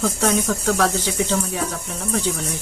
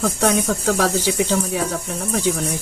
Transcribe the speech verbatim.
फक्त आणि फक्त बाजरीच्या पिठामध्ये आज आपल्याला भजी बनवायची.